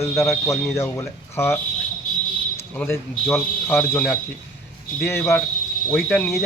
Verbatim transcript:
দ্বারা কল নিয়ে যাবো বলে খাওয়া আমাদের জল খাওয়ার জন্য আর কি, দিয়ে এবার ওইটা নিয়ে